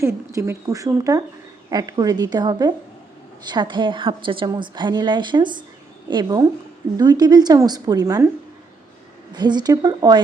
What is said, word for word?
এই ডিমের কুসুমটা অ্যাড করে দিতে হবে, সাথে হাফ চা চামচ ভ্যানিলা এসেন্স এবং দুই টেবিল চামচ পরিমাণ ভেজিটেবল অয়েল